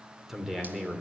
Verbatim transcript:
Someday I may